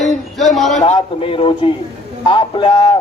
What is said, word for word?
जय महाराष्ट्र. सात मे रोजी आपल्या